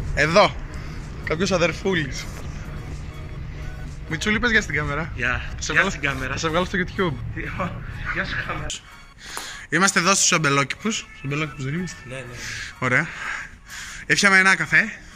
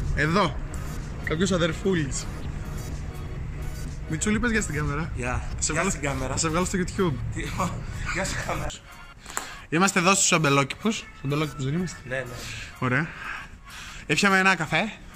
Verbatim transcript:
Εδώ. Κάποιος αδερφούλης. Μιτσούλη, πες γεια στην κάμερα. Γεια. Yeah. στην κάμερα. Θα σε βγάλω στο YouTube. Γεια σου κάμερα. Είμαστε εδώ στους αμπελόκηπους. Στους αμπελόκηπους δεν είμαστε? Ναι, ναι. Ωραία. Έφτιαμε ένα καφέ.